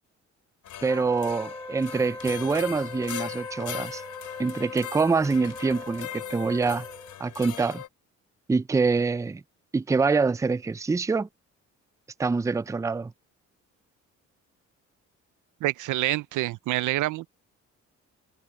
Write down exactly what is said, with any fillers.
Pero entre que duermas bien las ocho horas, entre que comas en el tiempo en el que te voy a, a contar y que, y que vayas a hacer ejercicio, estamos del otro lado. Excelente, me alegra mucho.